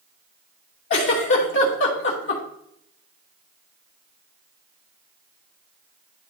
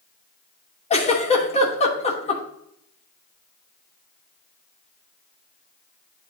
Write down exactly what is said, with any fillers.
(no speech)